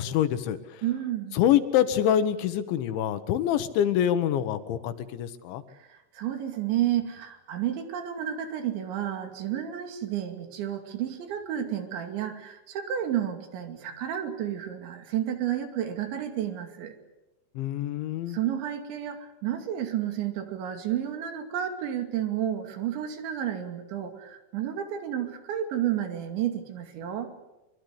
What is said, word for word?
白いです。うん。そういった違いに気づくには、どんな視点で読むのが効果的ですか？そうですね。アメリカの物語では自分の意思で道を切り開く展開や社会の期待に逆らうというふうな選択がよく描かれています。うーん。その背景やなぜその選択が重要なのかという点を想像しながら読むと物語の深い部分まで見えてきますよ。